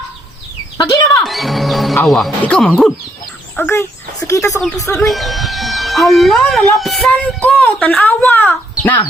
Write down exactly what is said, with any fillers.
Magino mo! Awa, ikaw manggod. Agay, sakita sa kumpuso, noy. Hala, nalapsan ko, tanawa. Na,